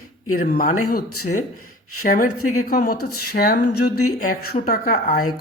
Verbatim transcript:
এর মানে হচ্ছে শ্যামের থেকে কম, অর্থাৎ শ্যাম যদি একশো টাকা আয়